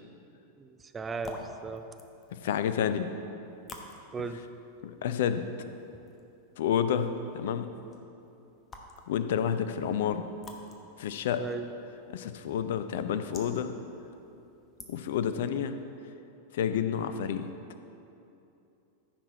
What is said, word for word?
مش عارف الصراحة. في حاجة تانية. قول. أسد في أوضة، تمام، وأنت لوحدك في العمارة في الشقة. أيوة. أسد في أوضة وتعبان في أوضة، وفي أوضة تانية فيها جن وعفاريت.